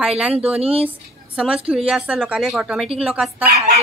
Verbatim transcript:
भायल्यान दोन्ही समज खिळी आसता लोकांक ऑटोमॅटिक लॉक आसता.